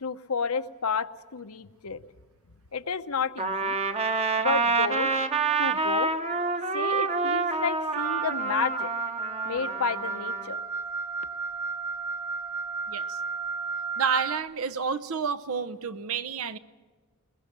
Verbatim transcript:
through forest paths to reach it. It is not easy, but those who go say it feels like seeing a magic made by the nature. Yes. The island is also a home to many animals